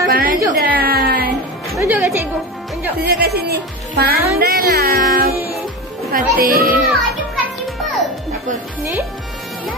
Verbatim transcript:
Pandai. Tunjuk ke cikgu. Tunjuk. Tunjuk kat sini. Pandai lah. Fatih. Lagi bukan simple. Apa? Ni?